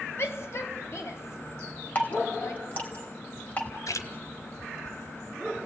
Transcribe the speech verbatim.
Mister Venus. Nice.